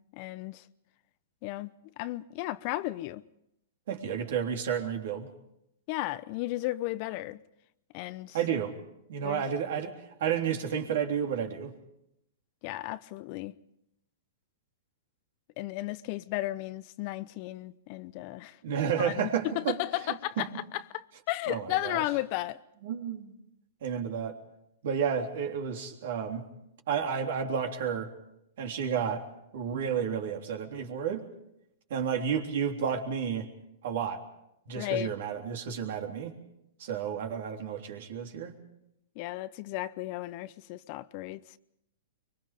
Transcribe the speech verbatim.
And, you know, I'm, yeah, proud of you. Thank you. I get to restart and rebuild. Yeah, you deserve way better. And I do. You know, I did. I, I didn't used to think that I do, but I do. Yeah, absolutely. In in this case, better means nineteen and uh, oh, nothing gosh. wrong with that. Amen to that. But yeah, it, it was. Um, I, I I blocked her, and she got really really upset at me for it. And like you you've blocked me a lot just because right. you're mad at just because you're mad at me. So I don't I don't know what your issue is here. Yeah, that's exactly how a narcissist operates.